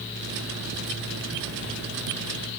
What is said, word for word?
(no speech)